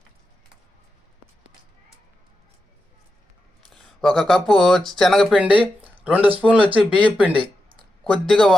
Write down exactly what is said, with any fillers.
ఒక కప్పు శనగపిండి, రెండు స్పూన్లు వచ్చి బియ్యం పిండి, కొద్దిగా